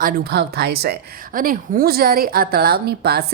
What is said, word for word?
અનુભવ થાય છે. અને હું જ્યારે આ તળાવની પાસે